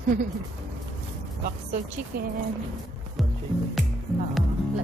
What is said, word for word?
Bakso chicken. Oo.